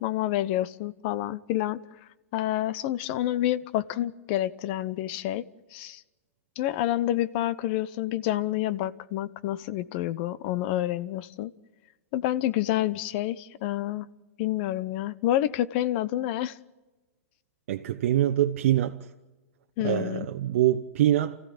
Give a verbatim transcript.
mama veriyorsun falan filan. Eee, sonuçta onun bir bakım gerektiren bir şey ve aranda bir bağ kuruyorsun. Bir canlıya bakmak nasıl bir duygu, onu öğreniyorsun ve bence güzel bir şey. Eee, bilmiyorum ya. Bu arada köpeğinin adı ne? Ya, köpeğimin adı Peanut. Eee, Hımm. bu Peanut